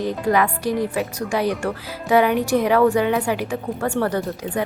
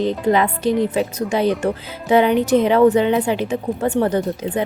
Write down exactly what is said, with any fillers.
Glass skin इफेक्टसुद्धा येतो तर आणि चेहरा उजळण्यासाठी तर खूपच मदत होते. जर